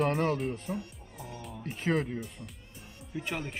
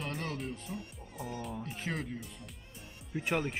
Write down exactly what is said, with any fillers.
tane alıyorsun. Aa. iki ödüyorsun. üç al iki.